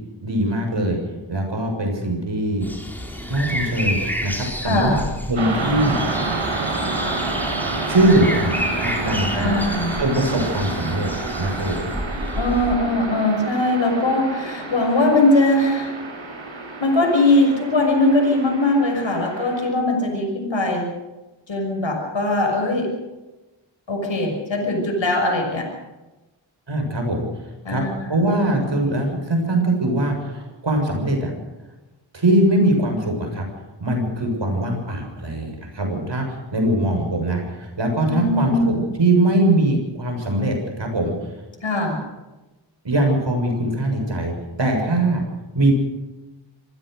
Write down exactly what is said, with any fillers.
ดีมากเลยแล้วก็เป็นสิ่งที่น่าชมเชยนะครับสำหรับคนที่ชื่อการคนประสบความสำเร็จนะครับเออเออเออใช่แล้วก็หวังว่ามันจะมันก็ดีทุกวันนี้มันก็ดีมากๆเลยค่ะแล้วก็คิดว่ามันจะดีขึ้นไปจนแบบว่าเอ้ยโอเคฉันถึงจุดแล้วอะไรอย่างเงี้ยอาครับผมคอ่รับเพราะว่าาสรุปแล้วสั้นๆก็คือว่าความสำเร็จอะที่ไม่มีความสุขอะครับมันคือความว่างเปล่าเลยอะครับผมถ้าในมุมมองของผมนะแล้วก็ถ้าความสุขที่ไม่มีความสำเร็จนะครับผมค่ะยังพอมีคุณค่าในใจแต่ถ้ามี